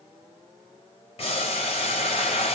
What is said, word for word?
(no speech)